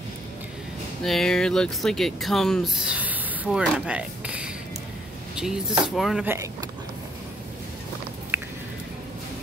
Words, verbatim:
There, looks like it comes four in a pack. Jesus, four in a pack.